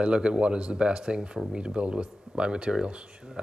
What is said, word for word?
I look at what is the best thing for me to build with my materials. Sure.